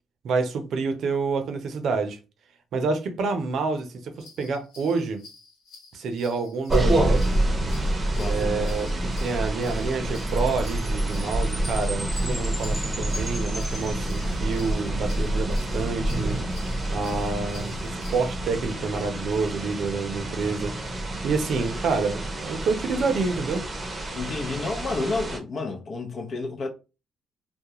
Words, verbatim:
vai suprir o teu, a tua necessidade. Mas eu acho que para mouse, assim, se eu fosse pegar hoje, seria algum da é, tem a minha, a minha G Pro ali de, de mouse, cara, todo mundo fala super bem, é uma mouse sem fio, bateria bastante, a, o suporte técnico é maravilhoso ali da, da empresa. E assim, cara, é o que eu utilizaria, entendeu? Entendi. Não, mano, não, mano, compreendo completamente.